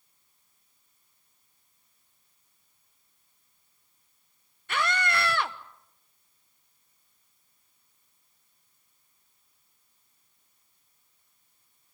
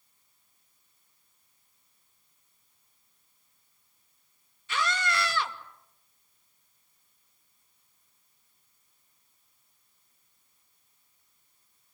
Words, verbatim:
(no speech)